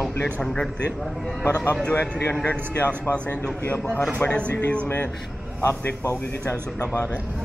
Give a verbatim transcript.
Outlets hundred थे, पर अब जो है थ्री हंड्रेड्स के आसपास हैं, जो कि अब हर बड़े सिटीज़ में आप देख पाओगे कि चाय सुट्टा बार है।